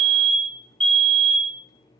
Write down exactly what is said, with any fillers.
(no speech)